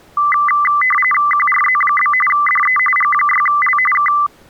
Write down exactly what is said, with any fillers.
(no speech)